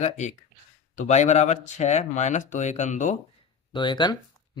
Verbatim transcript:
एक, तो बाई बराबर छः माइनस दो एकन दो, दो एकन